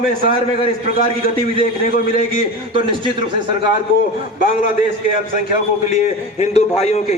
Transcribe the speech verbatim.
में शहर में अगर इस प्रकार की गतिविधि देखने को मिलेगी तो निश्चित रूप से सरकार को बांग्लादेश के अल्पसंख्यकों के लिए हिंदू भाइयों के